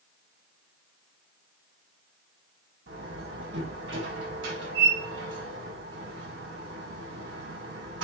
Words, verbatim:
(no speech)